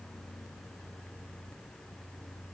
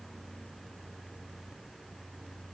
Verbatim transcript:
(no speech)